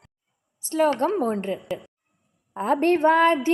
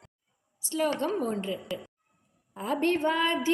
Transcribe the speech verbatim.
ஸ்லோகம் மூன்று. அபிவாத்ய